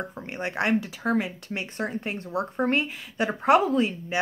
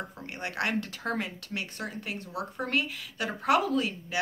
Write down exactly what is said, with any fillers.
for me. Like, I'm determined to make certain things work for me that are probably never